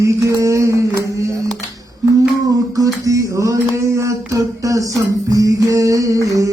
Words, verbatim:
ಹೀಗೆ ಮೂಕುತಿ ಒಲೆಯ ತೊಟ್ಟ ಸಂಪಿಗೆ